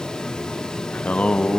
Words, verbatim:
Hello.